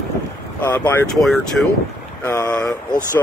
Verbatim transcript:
uh, buy a toy or two. Uh, also,